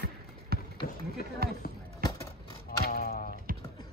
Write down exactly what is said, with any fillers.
抜けてないっすね。ああ。